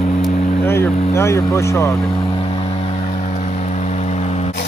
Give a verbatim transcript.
Now you're now you're bush hogging.